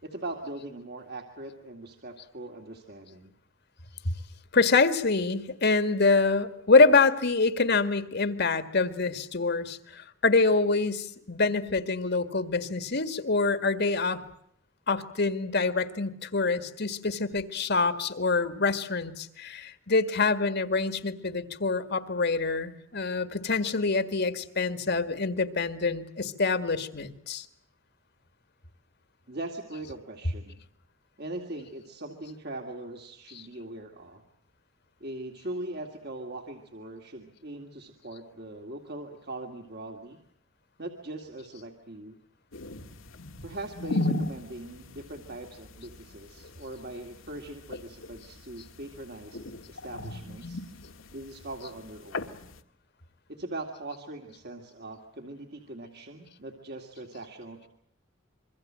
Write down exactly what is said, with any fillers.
It's about building a more accurate and respectful understanding. Precisely. And uh, what about the economic impact of these stores? Are they always benefiting local businesses or are they of- often directing tourists to specific shops or restaurants that have an arrangement with the tour operator, uh, potentially at the expense of independent establishments? That's a critical question. And I think it's something travelers should be aware of. A truly ethical walking tour should aim to support the local economy broadly, not just a select few. Perhaps by recommending different types of businesses or by encouraging participants to patronize establishments they discover on their own. It's about fostering a sense of community connection, not just transactional.